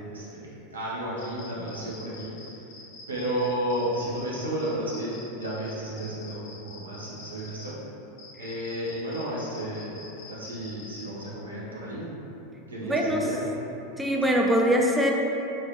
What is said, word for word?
este, algo aquí, una relación por aquí. Pero diciendo esto, la verdad es que ya me estás interesando un poco más, si te soy honesto. Eh, y bueno, este, ¿qué tal si, si vamos a comer por ahí? ¿Qué Bueno, dices? s sí, bueno, podría ser